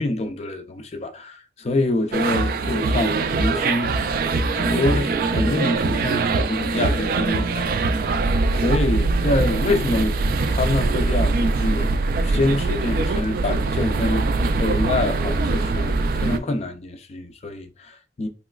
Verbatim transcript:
运动之类的东西吧。所以我觉得这个话我可能听很多很多人可能是价值观的，所以在为什么他们会这样一直坚持这个生产健身和热爱的话，这是非常困难一件事情。所以你